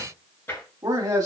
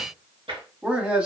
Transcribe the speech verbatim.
Where it has